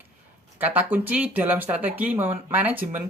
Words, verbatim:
Kata kunci dalam strategi manajemen